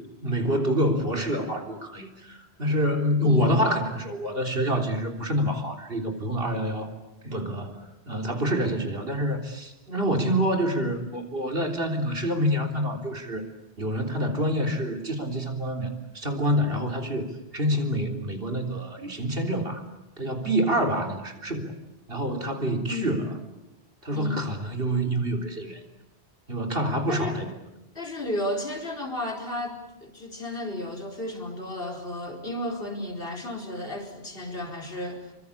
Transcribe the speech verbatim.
美国读个博士的话，如果可以。但是我的话肯定是我的学校其实不是那么好，是一个普通的二幺幺本科，呃，它不是这些学校。但是，那我听说就是我我在在那个社交媒体上看到，就是有人他的专业是计算机相关的相关的，然后他去申请美美国那个旅行签证吧，这叫 B 二吧，那个是是不是？然后他被拒了，他说可能因为因为有这些原因，因为我看了还不少那种。但是旅游签证的话，它拒签的理由就非常多了，和因为和你来上学的 F 签证还是